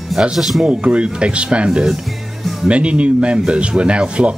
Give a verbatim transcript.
As the small group expanded, many new members were now flocking